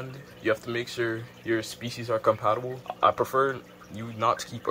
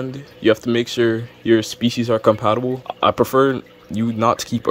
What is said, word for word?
You have to make sure your species are compatible. I prefer you not to keep